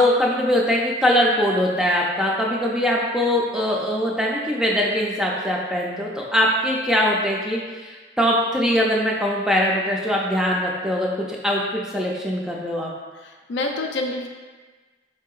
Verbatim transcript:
कभी-कभी होता है कि कलर कोड होता है आपका, कभी-कभी आपको अ अ, होता है ना कि वेदर के हिसाब से आप पहनते हो, तो आपके क्या होते हैं कि टॉप थ्री अगर मैं कहूँ पैरामीटर्स जो आप ध्यान रखते हो अगर कुछ आउटफिट सिलेक्शन कर रहे हो आप? मैं तो जनरल